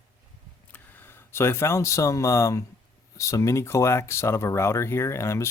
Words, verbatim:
So I found some um, some mini coax out of a router here, and I'm just